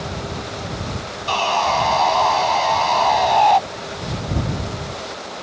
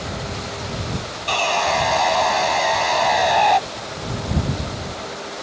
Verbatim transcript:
(no speech)